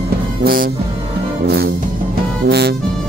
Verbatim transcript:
(no speech)